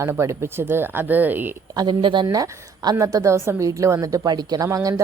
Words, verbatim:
ആണ് പഠിപ്പിച്ചത്. അത് അതിൻ്റെ തന്നെ അന്നത്തെ ദിവസം വീട്ടിൽ വന്നിട്ട് പഠിക്കണം, അങ്ങനത്തെ